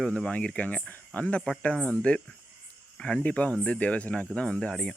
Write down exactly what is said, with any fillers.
வந்து வாங்கியிருக்காங்க. அந்த பட்டம் வந்து கண்டிப்பாக வந்து தேவசேனாவுக்கு தான் வந்து அடையும்.